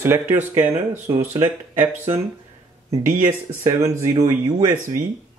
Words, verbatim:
Select your scanner. So select Epson D S seventy U S V